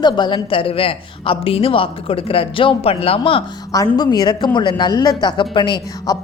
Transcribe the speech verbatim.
பலன் தருவேன் அப்படின்னு வாக்கு கொடுக்கிறார். ஜெபம் பண்ணலாமா? அன்பும் இரக்கமுள்ள நல்ல தகப்பனே,